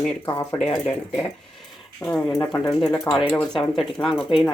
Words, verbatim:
இருக்குது ஆஃப் டே ஆகிடும் எனக்கு என்ன பண்ணுறது இல்லை காலையில் ஒரு செவன் தேர்ட்டிக்கெலாம் அங்கே போய்